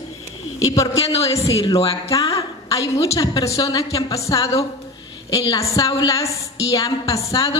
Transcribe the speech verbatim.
Y por qué no decirlo, acá hay muchas personas que han pasado en las aulas y han pasado